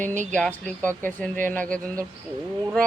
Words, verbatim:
इन्नी gas leak आके ಏನಾಗಿದೆ ಅಂದ್ರೆ ಪೂರಾ